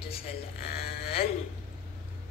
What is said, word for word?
الآن.